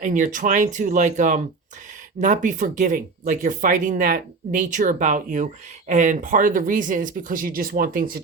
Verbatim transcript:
and you're trying to like um not be forgiving, like you're fighting that nature about you. And part of the reason is because you just want things to